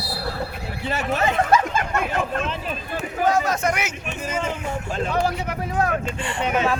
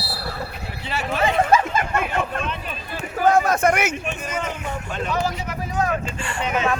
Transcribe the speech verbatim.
Ginagawa eh. Tumama sa ring. Bawang ka papiluwa.